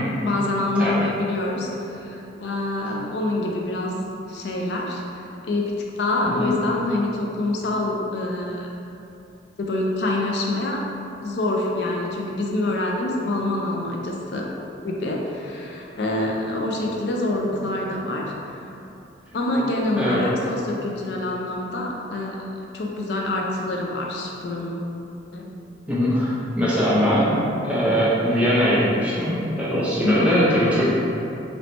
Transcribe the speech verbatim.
bazen anlayamayabiliyoruz. Ee, onun gibi biraz şeyler. Ee, bir tık daha o yüzden hani toplumsal e, böyle kaynaşmaya zor yani. Çünkü bizim öğrendiğimiz Alman Almancası gibi. Ee, o şekilde zorluklar da var. Ama genel olarak evet. Sosyokültürel anlamda e, çok güzel artıları var bunun. Hı hı. Mesela ben e, Viyana'ya gitmiştim. O sırada tabii çok